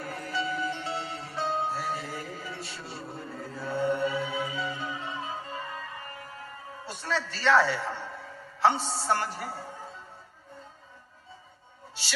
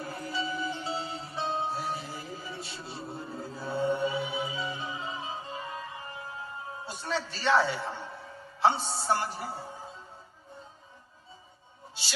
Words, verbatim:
उसने दिया है, हम हम समझें।